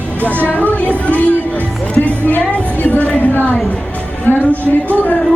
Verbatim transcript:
Шарує світ, християнський зореграй, на рушнику